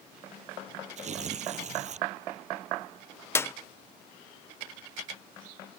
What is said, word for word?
(no speech)